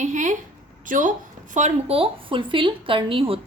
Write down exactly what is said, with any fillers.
हैं जो फर्म को फुलफिल करनी होती